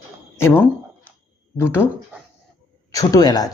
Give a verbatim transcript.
এবং দুটো ছোটো এলাচ।